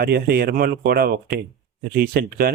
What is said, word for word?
హరిహర ఎర్రమల్లు కూడా ఒకటే. రీసెంట్గా